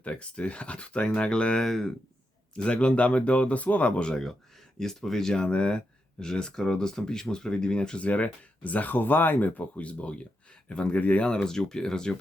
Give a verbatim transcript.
teksty, a tutaj nagle zaglądamy do, do Słowa Bożego. Jest powiedziane, że skoro dostąpiliśmy usprawiedliwienia przez wiarę, zachowajmy pokój z Bogiem. Ewangelia Jana, rozdział, rozdział